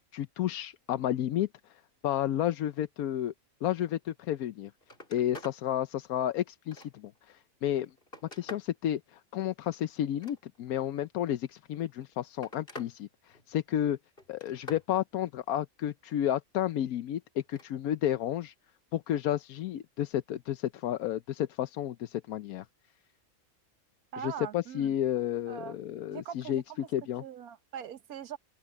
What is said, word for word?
tu touches à ma limite, bah là je vais te, là je vais te prévenir et ça sera, ça sera explicitement. Mais ma question c'était comment tracer ces limites, mais en même temps les exprimer d'une façon implicite. C'est que euh, je vais pas attendre à que tu atteins mes limites et que tu me déranges pour que j'agisse de cette, de cette, fa- euh, de cette façon ou de cette manière. Je sais Ah, pas hmm. si, Euh, j'ai euh, si compris, j'ai j'ai compris ce expliqué que tu... bien. Ouais, c'est genre